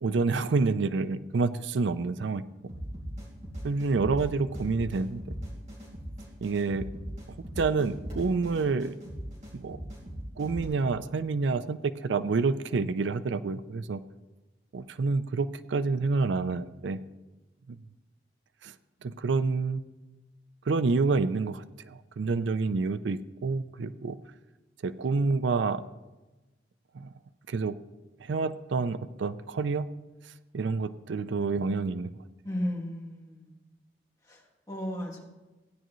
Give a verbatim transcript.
오전에 하고 있는 일을 그만둘 수는 없는 상황이고 요즘 여러 가지로 고민이 되는데 이게 혹자는 꿈을 뭐 "꿈이냐 삶이냐 선택해라." 뭐 이렇게 얘기를 하더라고요. 그래서 어 저는 그렇게까지는 생각을 안 하는데 음 아무튼 그런 그런 이유가 있는 것 같아요. 금전적인 이유도 있고 그리고 제 꿈과 어 계속 해왔던 어떤 커리어 이런 것들도 영향이 있는 것 같아요. 음. 어 맞아